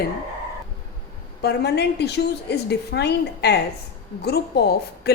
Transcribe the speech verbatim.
Permanent tissues is defined as group of